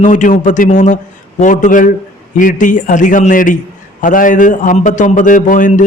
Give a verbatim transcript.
നൂറ്റി മുപ്പത്തി മൂന്ന് വോട്ടുകൾ ഇ ടി അധികം നേടി. അതായത് അമ്പത്തൊമ്പത് പോയിൻറ്റ്